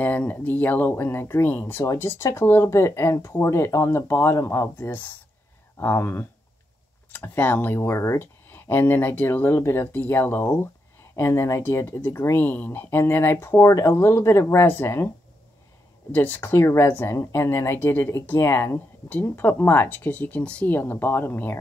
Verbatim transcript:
and the yellow and the green. So I just took a little bit and poured it on the bottom of this um, family word. And then I did a little bit of the yellow. And then I did the green. And then I poured a little bit of resin. That's clear resin. And then I did it again. Didn't put much because you can see on the bottom here.